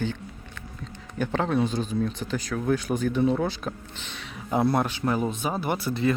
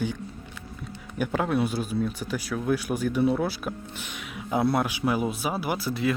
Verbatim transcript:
Я правильно зрозумів, це те, що вийшло з єдинорожка, а маршмеллоу за двадцять дві